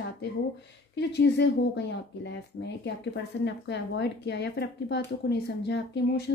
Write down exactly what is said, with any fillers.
चाहते हो कि जो चीज़ें हो गई आपकी लाइफ में, कि आपके पर्सन ने आपको अवॉइड किया या फिर आपकी बातों को नहीं समझा, आपके इमोशन